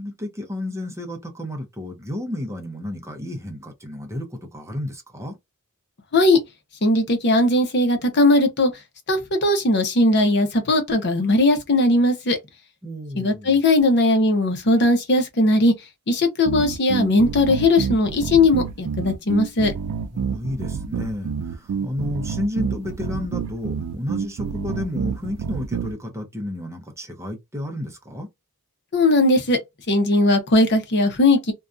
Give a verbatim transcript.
的安全性が高まると、業務以外にも何かいい変化っていうのが出ることがあるんですか？はい。心理的安全性が高まると、スタッフ同士の信頼やサポートが生まれやすくなります。お仕事以ー。外の悩みも相談しやすくなり、離職防止やメンタルヘルスの維持にも役立ちます。あ、いいですね。あの、新人とベテランだと、同じ職場でも雰囲気の受け取り方っていうのには何か違いってあるんですか？そうなんです。新人は声かけや雰囲気